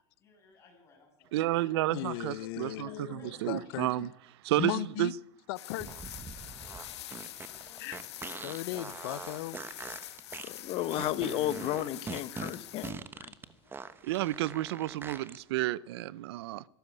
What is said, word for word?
Yeah, yeah. Let's not cut. Let's not cut him the Stop stage. cursing. Um. So this is Monkey, this. stop cursing. Sure did, fucko. Bro, how we all grown and can't curse? Can't. Yeah, because we're supposed to move in the spirit and uh